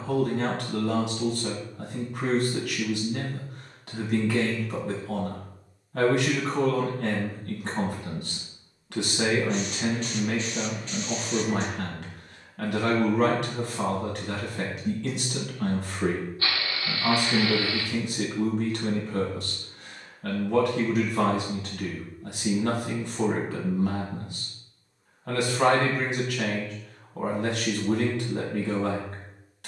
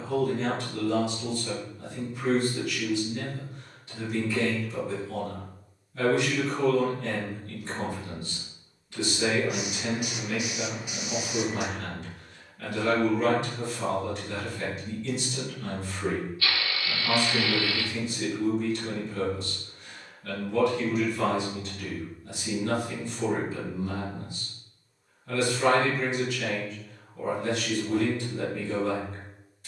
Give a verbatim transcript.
holding out to the last also, I think, proves that she was never to have been gained but with honour. I wish you to call on M in confidence, to say I intend to make her an offer of my hand, and that I will write to her father to that effect the instant I am free, and ask him whether he thinks it will be to any purpose, and what he would advise me to do. I see nothing for it but madness. Unless Friday brings a change, or unless she's willing to let me go back.